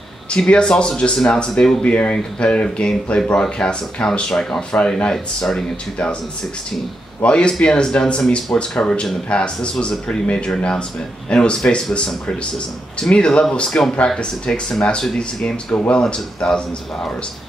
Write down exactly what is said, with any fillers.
T B S also just announced that they will be airing competitive gameplay broadcasts of Counter-Strike on Friday nights starting in two thousand sixteen. While E S P N has done some esports coverage in the past, this was a pretty major announcement, and it was faced with some criticism. To me, the level of skill and practice it takes to master these games go well into the thousands of hours,